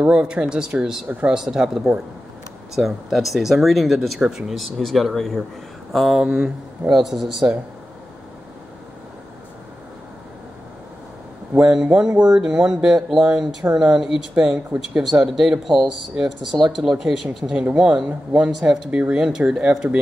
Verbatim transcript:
a row of transistors across the top of the board. So that's these. I'm reading the description. He's, he's got it right here. Um, what else does it say? When one word and one bit line turn on each bank, which gives out a data pulse, if the selected location contained a one, ones have to be re-entered after being